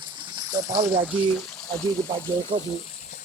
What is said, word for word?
Setiap hari haji, haji di Pak Joko di